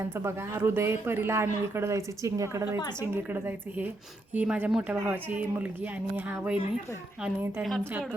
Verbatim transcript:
त्यांचं बघा हृदय परीला आणवीकडे जायचं, चिंग्याकडे जायचं, चिंगीकडे जायचं. हे ही माझ्या मोठ्या भावाची मुलगी आणि हा वहिनी आणि त्यांच्या